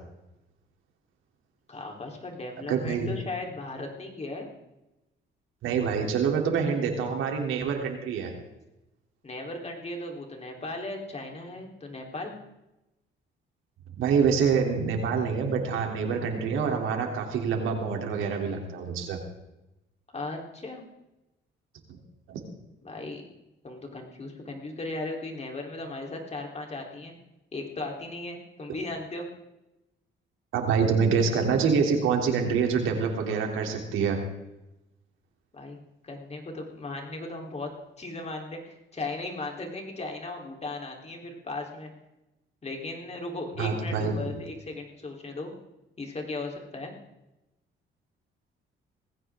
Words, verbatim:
कागज का अगर डेवलपमेंट तो भाई, शायद भारत ने किया है। नहीं भाई, चलो मैं तुम्हें हिंट देता हूँ, हमारी नेबर कंट्री है। नेबर कंट्री है तो वो तो नेपाल है, चाइना है तो नेपाल। भाई वैसे नेपाल नहीं है, बट हाँ नेबर कंट्री है, और हमारा काफी लंबा बॉर्डर वगैरह भी लगता है उनसे। अच्छा भाई, तुम तो कंफ्यूज पे कंफ्यूज करे जा रहे हो, क्योंकि नेबर में तो हमारे साथ चार पांच आती हैं, एक तो आती नहीं है, तुम भी जानते हो। अब भाई तुम्हें गेस करना चाहिए, ऐसी कौन सी कंट्री है जो डेवलप वगैरह कर सकती है। भाई करने को तो मानने को तो हम बहुत चीजें मान ले, चाइना ही मान सकते हैं कि चाइना और भूटान आती हैं फिर पास में। लेकिन रुको, हाँ एक तो मिनट दो, भाई, बस एक सेकंड सोचने दो कि इसका क्या हो सकता है।